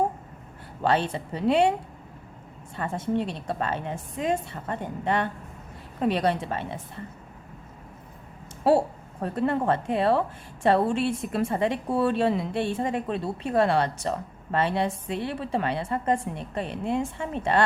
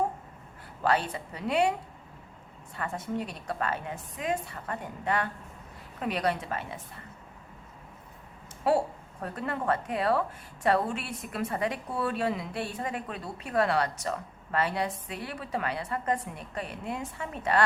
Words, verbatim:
y좌표는 사, 사, 십육이니까 마이너스 사가 된다. 그럼 얘가 이제 마이너스 사. 오! 거의 끝난 것 같아요. 자, 우리 지금 사다리꼴이었는데 이 사다리꼴의 높이가 나왔죠. 마이너스 일부터 마이너스 사까지니까 얘는 삼이다.